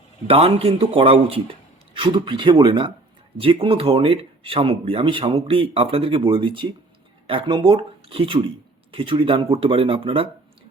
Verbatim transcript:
দান কিন্তু করা উচিত, শুধু পিঠে বলে না, যে কোনো ধরনের সামগ্রী। আমি সামগ্রী আপনাদেরকে বলে দিচ্ছি। এক নম্বর খিচুড়ি, খিচুড়ি দান করতে পারেন আপনারা।